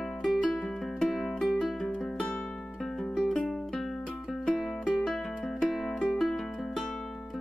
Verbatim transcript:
(no speech)